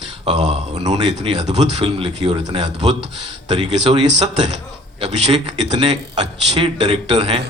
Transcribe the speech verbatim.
उन्होंने इतनी अद्भुत फिल्म लिखी और इतने अद्भुत तरीके से, और ये सत्य है, अभिषेक इतने अच्छे डायरेक्टर हैं